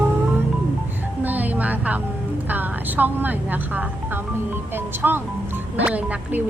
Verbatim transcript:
เนยมาทำช่องใหม่นะคะมีเป็นช่องเนยนักรีวิว